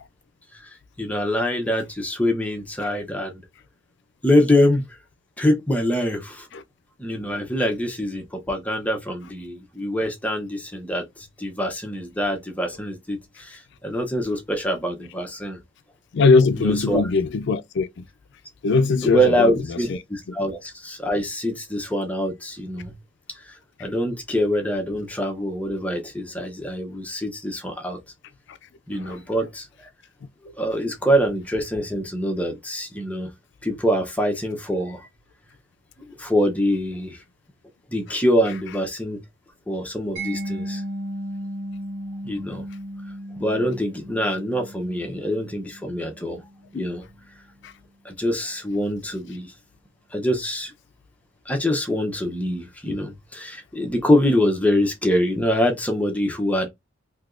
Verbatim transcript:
You know, allowing that to swim inside and let them take my life. You know, I feel like this is the propaganda from the, the Western dissing that the vaccine is that, the vaccine is this. There's nothing so special about the vaccine. Not just a You know, so political game. People are saying there's nothing serious well, I about will it. They're sit saying this out. I sit this one out. You know, I don't care whether I don't travel or whatever it is. I I will sit this one out. You know, but uh, it's quite an interesting thing to know that you know people are fighting for for the the cure and the vaccine for some of these things. You know, but I don't think it. Nah, not for me. I don't think it's for me at all. You know, I just want to be. I just I just want to live. You know, the COVID was very scary. You know, I had somebody who had